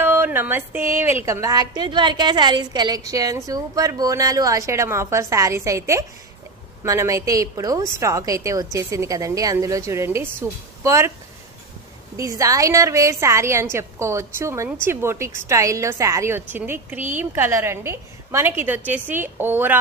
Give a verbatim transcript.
నమస్తే welcome back to Dwaraka saris collection. Super Bonalu Ashadham offer saris అయితే మనమైతే ఇప్పుడు స్టాక్ అయితే వచ్చేసింది కదండి. అందులో చూడండి సూపర్ డిజైనర్ వేర్ శారీ అని చెప్పుకోవచ్చు. మంచి బొటిక్ స్టైల్లో శారీ వచ్చింది. క్రీమ్ కలర్ అండి. మనకి ఇది వచ్చేసి ఓవరాల్